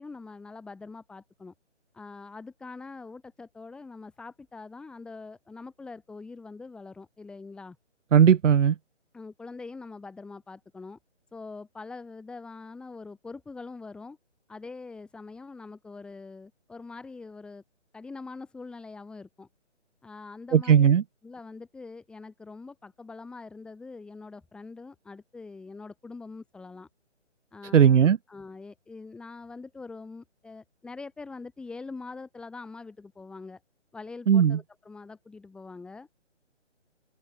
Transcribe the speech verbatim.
நம்ம நல்லா பத்திரமா பார்த்துக்கணும். அ அதுக்கான ஊட்டச்சத்தோட நம்ம சாப்பிட்டா தான் அந்த நமக்குள்ள இருக்க உயிர் வந்து வளரும் இல்லைங்களா? கண்டிப்பாங்க. ம் குழந்தையும் நம்ம பத்திரமா பார்த்துக்கணும். ஸோ பல விதமான ஒரு பொறுப்புகளும் வரும். அதே சமயம் நமக்கு ஒரு ஒரு மாரி ஒரு கடினமான சூழ்நிலையாவும் இருக்கும். அ அந்த மாரி ஓகேங்க. உள்ள வந்துட்டு எனக்கு ரொம்ப பக்கபலமா இருந்தது என்னோட ஃப்ரெண்டும், அடுத்து என்னோட குடும்பமும் சொல்லலாம். ஆ, சரிங்க. ஆ எ இ நான் வந்துட்டு ஒரு ம் எ நெறைய பேர் வந்துட்டு ஏழு மாதத்துல தான் அம்மா வீட்டுக்கு போவாங்க. வளையல் ம். போட்டதுக்கு அப்புறமா தான் கூட்டிட்டு போவாங்க.